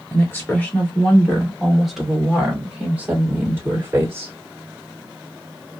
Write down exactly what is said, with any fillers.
An expression of wonder, almost of alarm, came suddenly into her face.